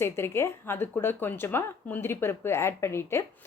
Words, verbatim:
சேர்த்துருக்கேன். அது கூட கொஞ்சமாக முந்திரி பருப்பு ஆட் பண்ணிவிட்டு